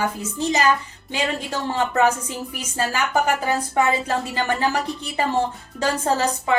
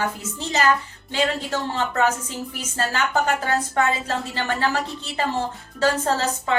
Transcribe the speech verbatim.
fees nila. Meron itong mga processing fees na napaka-transparent lang din naman na makikita mo doon sa last part